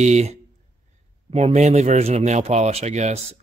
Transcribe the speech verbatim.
the more manly version of nail polish, I guess.